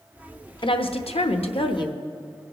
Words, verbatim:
And I was determined to go to you.